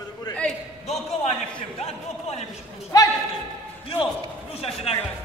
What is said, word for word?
Ej! Dookoła niech się, tak? Dookoła niech się rusza. Jo! Rusza się nagle.